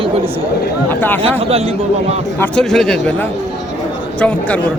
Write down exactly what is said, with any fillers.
আটচল্লিশ হলে যাবেন না? চমৎকার গরু।